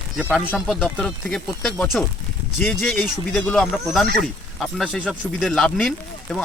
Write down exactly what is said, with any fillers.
যে প্রাণী সম্পদ দপ্তর থেকে প্রত্যেক বছর যে যে এই সুবিধাগুলো আমরা প্রদান করি, আপনারা সেই সব সুবিধার লাভ নিন এবং